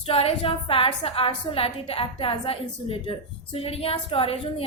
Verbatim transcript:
storage of fats also let it act as a insulator। so ਜਿਹੜੀਆਂ storage ਹੁੰਦੀਆਂ